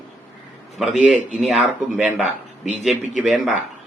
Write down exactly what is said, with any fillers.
സ്മൃതിയെ ഇനി ആർക്കും വേണ്ട, ബി ജെ പിക്ക് വേണ്ട.